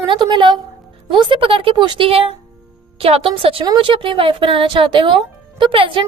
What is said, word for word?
ना तुम्हें लव? वो उसे पकड़ के पूछती है, क्या तुम सच में मुझे अपनी वाइफ बनाना चाहते हो? तो प्रेसिडेंट